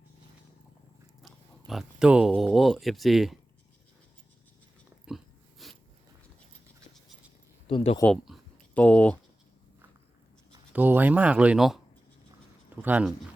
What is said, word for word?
ปัดโตเอฟซีต้นตะขบโตโตไวมากเลยเนาะทุกท่าน